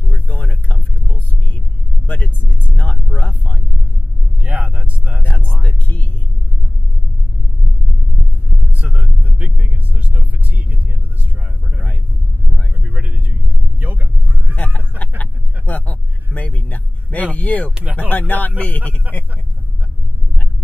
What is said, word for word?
we're going a comfortable speed, but it's it's not rough on you. Yeah, that's that's, that's why. the key. So the the big thing is there's no fatigue at the end of this drive. We're gonna right, be, right. We're gonna be ready to do yoga. Well, maybe not. Maybe no, you, no. but not me.